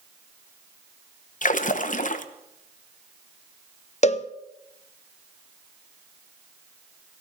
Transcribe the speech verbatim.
(no speech)